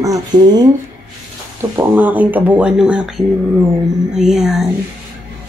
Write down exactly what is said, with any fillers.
aking, ito po ang aking kabuuan ng aking room. Ayan.